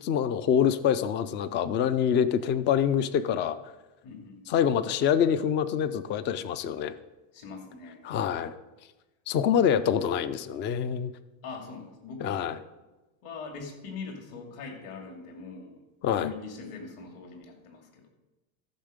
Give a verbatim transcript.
つもあのホールスパイスをまずなんか油に入れてテンパリングしてから最後また仕上げに粉末のやつ加えたりしますよね。しますね。はい。そこまでやったことないんですよね。ああ、そうなんです。僕はレシピ見るとそう書いてあるんで、もうはい。紙にして全部その通りにやってますけど。